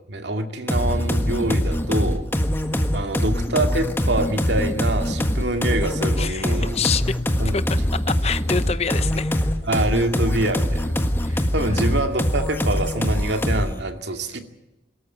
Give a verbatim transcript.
沖縄の料理だとあのドクターペッパーみたいな湿布の匂いがする飲み物。湿布ルートビアですね。あールートビアみたいな。多分自分はドクターペッパーがそんな苦手なんだ、ちょっと好き